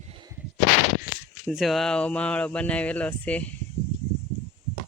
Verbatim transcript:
જો આવો માળો બનાવેલો છે.